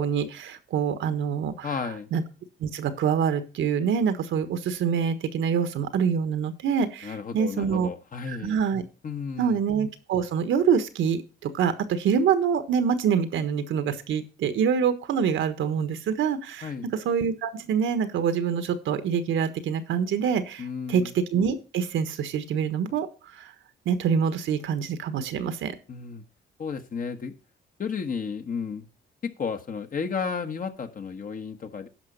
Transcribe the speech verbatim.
こに、こう、あの、はい。なん蜜が加わるっていうね、なんかそういうお勧め的な要素もあるようなので、で、なるほどそのなるほど。はい。はい。うーん。なのでね、結構その夜好きとか、あと昼間のね、マチネみたいのに行くのが好きって、色々好みがあると思うんですが、はい。なんかそういう感じでね、なんかご自分のちょっとイレギュラー的な感じで、うー定期ん。的にエッセンスとして入れてみるのも、ね、取り戻すいい感じかもしれません。うん、そうですね。で、夜に、うん、結構その映画見終わった後の余韻とかで